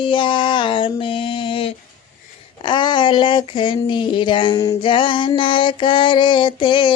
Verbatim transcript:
में अलख निरंजन करते